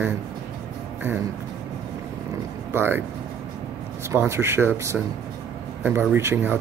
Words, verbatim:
and and by sponsorships and and by reaching out